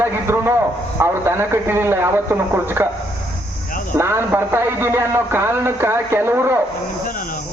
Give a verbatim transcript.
ಆಗಿದ್ರು ಅವ್ರು ದನ ಕಟ್ಟಿರಲಿಲ್ಲ ಯಾವತ್ತೂ ಕುರ್ಚಕ. ನಾನ್ ಬರ್ತಾ ಇದ್ದೀನಿ ಅನ್ನೋ ಕಾರಣಕ್ಕ ಕೆಲವರು